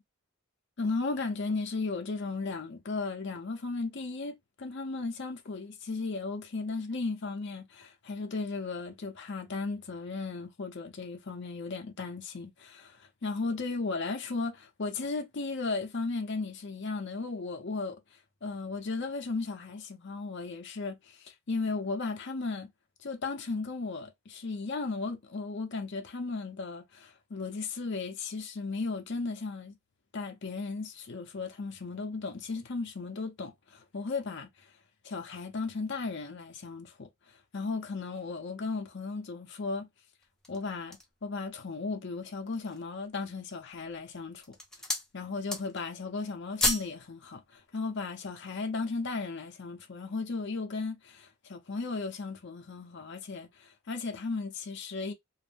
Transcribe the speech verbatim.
可能我感觉你是有这种两个两个方面，第一跟他们相处其实也 OK，但是另一方面还是对这个就怕担责任或者这一方面有点担心。然后对于我来说，我其实第一个方面跟你是一样的，因为我我呃，我觉得为什么小孩喜欢我，也是因为我把他们就当成跟我是一样的，我我我感觉他们的逻辑思维其实没有真的像大别人有说他们什么都不懂，其实他们什么都懂。我会把小孩当成大人来相处，然后可能我我跟我朋友总说，我把我把宠物，比如小狗小猫当成小孩来相处。然后就会把小狗小猫训的也很好，然后把小孩当成大人来相处，然后就又跟小朋友又相处的很好，而且而且他们其实